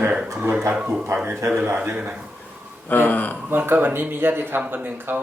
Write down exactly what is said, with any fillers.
แต่กระบวนการปลูกผักใช้เวลาเยอะนะมันก็วันนี้มีญาติธรรมคนหนึ่งเขา